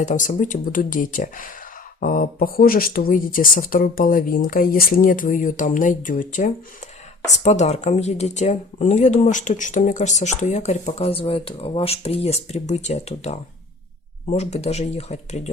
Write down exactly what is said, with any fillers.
На этом событии будут дети. Похоже, что вы едете со второй половинкой. Если нет, вы ее там найдете. С подарком едете. Ну, я думаю, что что-то, мне кажется, что якорь показывает ваш приезд, прибытие туда. Может быть, даже ехать придется.